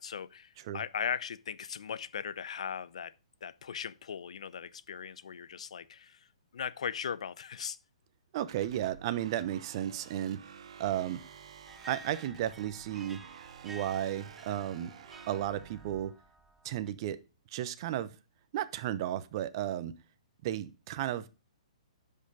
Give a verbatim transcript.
So I, True. I actually think it's much better to have that that push and pull, you know, that experience where you're just like, I'm not quite sure about this. Okay, yeah. I mean that makes sense, and um, I, I can definitely see why um, a lot of people tend to get just kind of not turned off, but um, they kind of